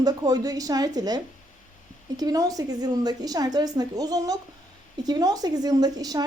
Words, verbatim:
da koyduğu işaret ile iki bin on sekiz yılındaki işaret arasındaki uzunluk iki bin on sekiz yılındaki işaret